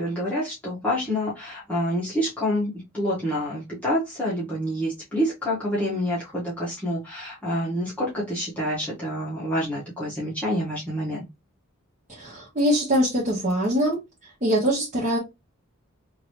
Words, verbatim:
Говорят, что важно, а, не слишком плотно питаться, либо не есть близко ко времени отхода ко сну. А, насколько ты считаешь, это важное такое замечание, важный момент? Я считаю, что это важно. И я тоже стараюсь